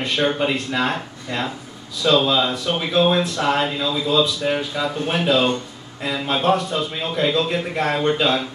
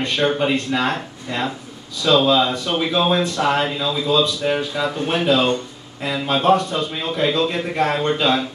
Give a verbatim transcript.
shirt, but he's not. Yeah. So uh, so we go inside, you know, we go upstairs, got the window, and my boss tells me, okay, go get the guy, we're done.